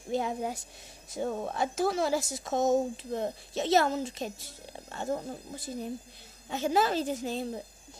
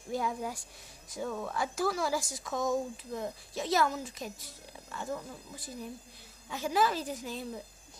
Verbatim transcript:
We have this, so I don't know what this is called, but yeah, yeah, Wonder Kids. I don't know what's his name. I cannot read his name, but